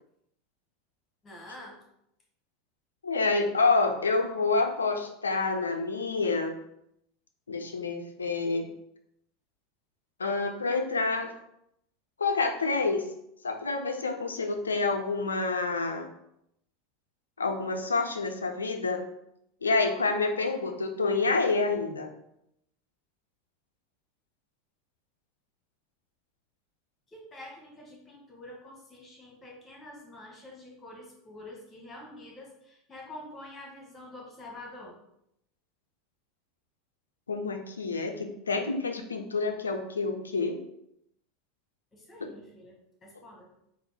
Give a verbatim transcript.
É, ó, eu vou apostar na minha. Deixa eu ver. Ah, para entrar, colocar três, só para ver se eu consigo ter alguma, alguma sorte nessa vida. E aí, qual é a minha pergunta? Eu tô em A E ainda. Que técnica de pintura consiste em pequenas manchas de cores puras que, reunidas, recompõem a visão do observador? Como é que é? Que técnica de pintura que é o quê? O quê? Isso aí, minha filha. Responda.